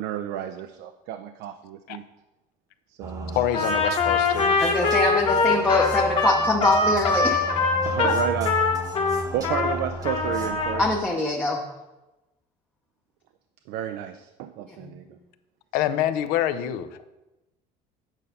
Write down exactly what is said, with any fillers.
an early riser, so got my coffee with me. So Tori's on the West Coast too. I was gonna say I'm in the same boat. Seven o'clock comes awfully early. Oh, right on. What part of the West Coast are you in, Tori? I'm in San Diego. Very nice. Love yeah. San Diego. And then Mandy, where are you?